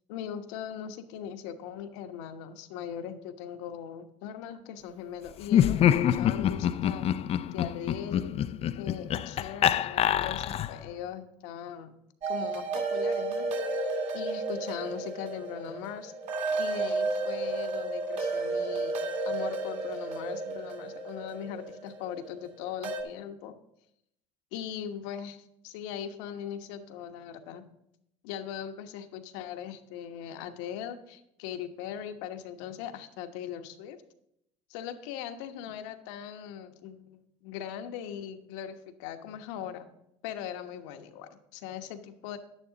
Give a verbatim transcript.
Mi gusto de música inició con mis hermanos mayores. Yo tengo dos hermanos que son gemelos y ellos escuchaban música de Adele, eh, Ed Sheeran y todo eso, pues ellos estaban como más populares, ¿no? Y escuchaban música de Bruno Mars y de ahí fue donde creció mi amor por Bruno Mars. Bruno Mars es uno de mis artistas favoritos de todos los tiempos. Y pues sí, ahí fue donde inició todo, la verdad. Ya luego empecé a escuchar este, Adele, Katy Perry, para ese entonces hasta Taylor Swift. Solo que antes no era tan grande y glorificada como es ahora, pero era muy buena igual. O sea, ese tipo de